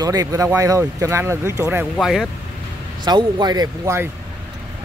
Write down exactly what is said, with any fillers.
Chỗ đẹp người ta quay thôi, Trần Anh là cứ chỗ này cũng quay hết, xấu cũng quay, đẹp cũng quay.